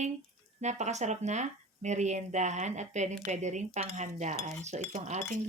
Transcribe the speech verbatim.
napakasarap na meriendahan at pwedeng pwede rin panghandaan. So itong ating